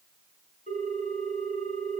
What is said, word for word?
(no speech)